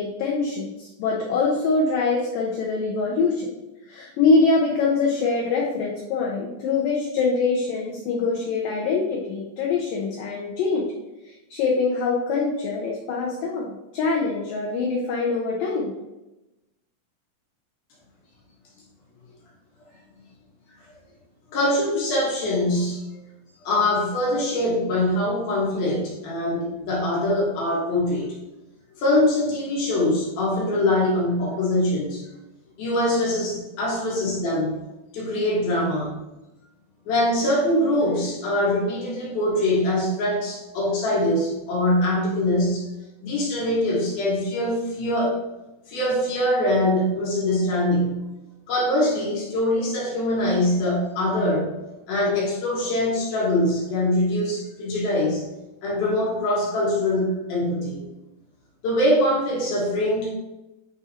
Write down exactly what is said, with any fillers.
tensions but also drives cultural evolution. Media becomes a shared reference point through which generations negotiate identity, traditions, and change, shaping how culture is passed down, challenged, or redefined over time. Cultural perceptions are further shaped by how conflict and the other are portrayed. Films and T V shows often rely on oppositions, you us versus us versus them, to create drama. When certain groups are repeatedly portrayed as threats, outsiders, or antagonists, these narratives can fuel fear, fuel fear and misunderstanding. Conversely, stories that humanize the other and explore shared struggles can reduce prejudice and promote cross cultural empathy. The way conflicts are framed